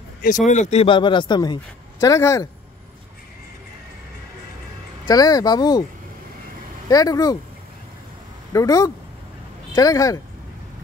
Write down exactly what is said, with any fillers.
ये सोने लगती है बार बार रास्ता में ही। चले घर चले बाबू, ए डुग डुग डुग डुग चले घर।